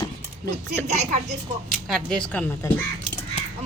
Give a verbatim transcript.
మిర్చికాయ cut చేసుకో cut చేసుకో అమ్మ తల్లి